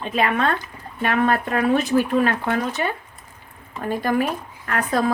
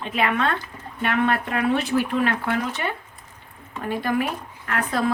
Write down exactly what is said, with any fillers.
એટલે આમાં નામ માત્રનું જ મીઠું નાખવાનું છે અને તમે આ સમ